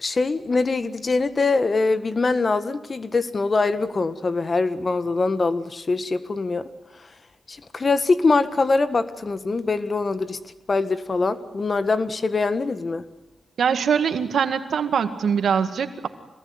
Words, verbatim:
Şey nereye gideceğini de e, bilmen lazım ki gidesin. O da ayrı bir konu tabii. Her mağazadan da alışveriş yapılmıyor. Şimdi klasik markalara baktınız mı? Bellona'dır, İstikbal'dir falan. Bunlardan bir şey beğendiniz mi? Yani şöyle internetten baktım birazcık.